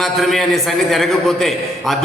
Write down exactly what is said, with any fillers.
మాత్రమే అనే సంగతి జరగకపోతే